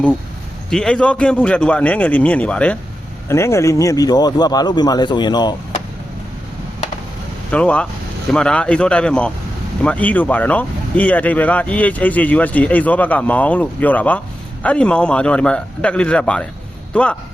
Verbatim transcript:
မှုဒီအိတ်စောကင်းမှုတဲ့သူကအနည်းငယ်လေးမြင့်နေပါတယ်အနည်းငယ်လေးမြင့်ပြီးတော့သူကဘာလုပ်ပေးမှလဲဆိုရင်တော့ကျွန်တော်ကဒီမှာဒါအိတ်စောတိုက်ပဲမောင်းဒီမှာ E လို့ပါတယ်နော် E ရဲ့အထိပ္ပယ်က E H H A U S D အိတ်စောဘက်ကမောင်းလို့ပြောတာပါအဲ့ဒီမောင်းမှာကျွန်တော်ဒီမှာအတက်ကလေးတစ်ထပ်ပါတယ်သူက